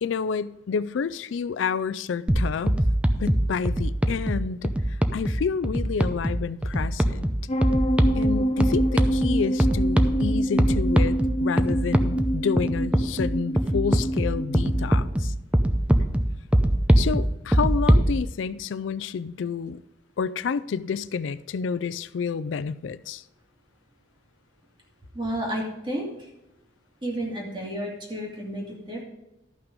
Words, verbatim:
You know what? The first few hours are tough, but by the end, I feel really alive and present. And I think the key is to ease into it rather than doing a sudden full scale detox. So, how long do you think someone should do or try to disconnect to notice real benefits? Well, I think even a day or two can make a difference.